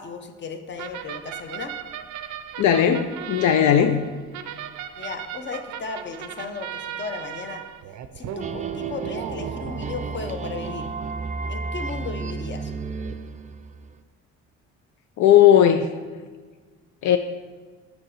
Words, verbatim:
o si querés también me preguntas alguna. Dale, dale, dale. Mira, vos sabés que estaba pensando casi toda la mañana, si tú, tipo, tuvieras que elegir un videojuego para vivir, ¿en qué mundo vivirías? Uy. Eh,